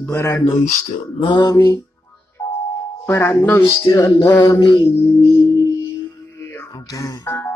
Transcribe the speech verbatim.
But I know you still love me. But I know you still love me. Okay.